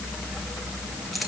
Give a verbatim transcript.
(no speech)